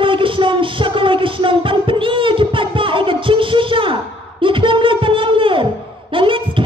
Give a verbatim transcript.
Kisnom shakawai kisnom pan peni di pada ega jingshusha iknam le tangam le. Now let's